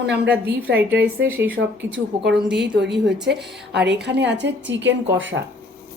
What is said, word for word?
আমরা দি ফ্রাইড রাইসে সেই সব কিছু উপকরণ দিয়েই তৈরি হয়েছে। আর এখানে আছে চিকেন কষা।